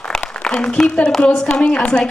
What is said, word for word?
And keep that applause coming as I